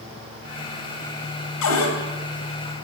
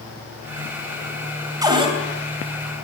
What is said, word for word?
(no speech)